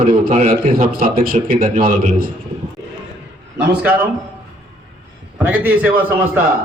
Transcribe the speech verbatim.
మరియు జాతీయ సంస్థ అధ్యక్షుడికి ధన్యవాదాలు తెలియజేస్తున్నాను. నమస్కారం. ప్రగతి సేవా సంస్థ